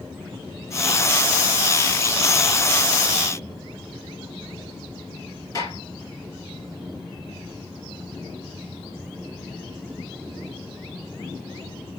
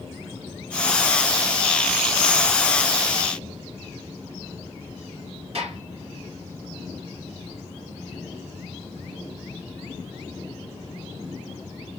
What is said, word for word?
(no speech)